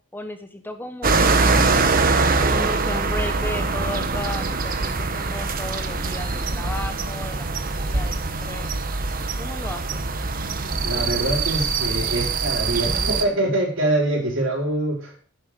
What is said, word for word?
o necesito como un break de toda esta situación que tengo todos los días del trabajo, de la familia, del estrés. ¿Cómo lo haces? La verdad es que es cada día. Cada día quisiera, uh,